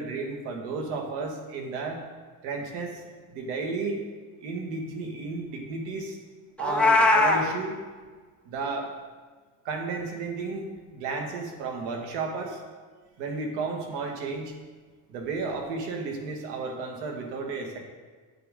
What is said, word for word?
dream for those of us in the trenches, the daily indigni- indignities of ownership, the condescending glances from workshoppers when we count small change, the way officials dismiss our concern without a second